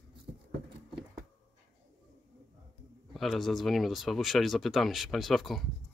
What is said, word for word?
Ale zadzwonimy do Sławusia i zapytamy się. Panie Sławku.